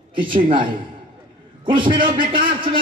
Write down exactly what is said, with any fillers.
କିଛି ନାହିଁ। କୃଷିର ବିକାଶ